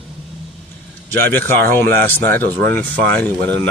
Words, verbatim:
Drive your car home last night. It was running fine. You went in